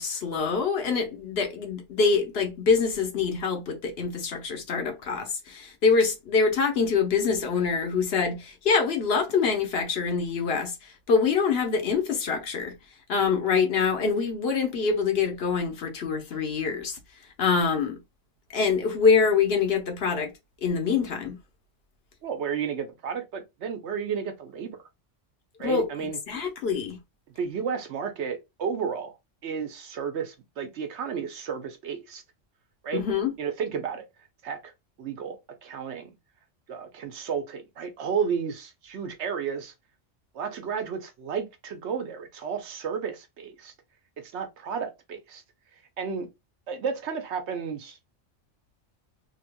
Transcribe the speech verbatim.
slow, and it they, they like businesses need help with the infrastructure startup costs. They were they were talking to a business owner who said, yeah, we'd love to manufacture in the U S, but we don't have the infrastructure um, right now, and we wouldn't be able to get it going for two or three years. Um, and where are we going to get the product in the meantime? Well, where are you going to get the product? But then where are you going to get the labor? Right? Well, I mean, exactly. The U S market overall is service, like the economy is service based, right? Mm-hmm. You know, think about it: tech, legal, accounting, uh, consulting, right? All these huge areas. Lots of graduates like to go there. It's all service based. It's not product based, and that's kind of happens